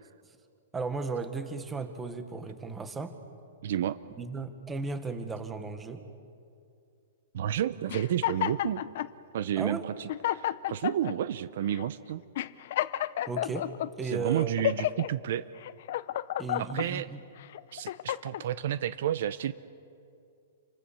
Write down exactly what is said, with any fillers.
Alors moi, j'aurais deux questions à te poser pour répondre à ça. Dis-moi. Déjà, combien t'as mis d'argent dans le jeu? Dans le jeu, la vérité, je pas mis beaucoup. Enfin, j'ai Ah même ouais? pratiqué. Franchement, ouais, j'ai pas mis grand-chose, hein. Ok. Et, C'est vraiment euh, du, du free-to-play. et il- Après, il- c'est- je- pour, pour être honnête avec toi, j'ai acheté